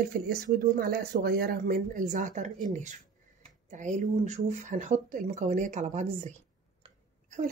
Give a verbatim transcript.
فلفل اسود ومعلقه صغيره من الزعتر الناشف. تعالوا نشوف هنحط المكونات على بعض ازاي.